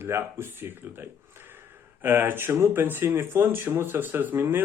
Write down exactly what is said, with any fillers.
для усіх людей. Чому пенсійний фонд, чому це все змінило?